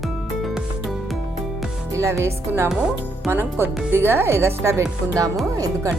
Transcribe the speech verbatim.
ఇలా వేసుకున్నాము. మనం కొద్దిగా ఎగస్ట్రా పెట్టుకుందాము, ఎందుకంటే